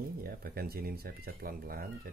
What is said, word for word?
ya, bagian sini saya pijat pelan-pelan.